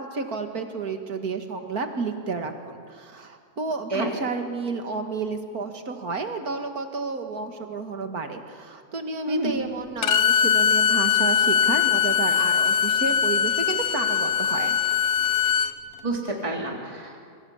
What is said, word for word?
হচ্ছে গল্পের চরিত্র দিয়ে সংলাপ লিখতে রাখুন। তো ওকে। ভাষার মিল অমিল স্পষ্ট হয়, দলগত অংশগ্রহণও বাড়ে। তো নিয়মিত হুম। এমন আহ, অনুশীলনে ভাষা শেখার মজাদার আর অফিসের পরিবেশও কিন্তু প্রাণবন্ত হয়। বুঝতে পারলাম।